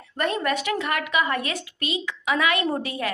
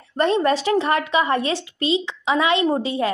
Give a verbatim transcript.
वहीं वेस्टर्न घाट का highest peak Anaimudi है।